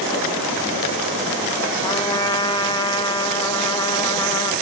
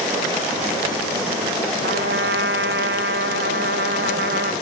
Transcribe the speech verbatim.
(no speech)